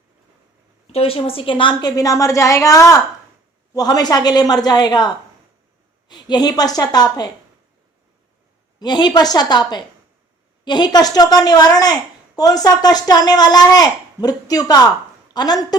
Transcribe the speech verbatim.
जो यीशु मसीह के नाम के बिना मर जाएगा वो हमेशा के लिए मर जाएगा। यही पश्चाताप है, यही पश्चाताप है, यही कष्टों का निवारण है। कौन सा कष्ट आने वाला है? मृत्यु का, अनंत